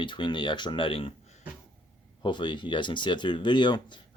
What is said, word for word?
between the extra netting. Hopefully you guys can see that through the video.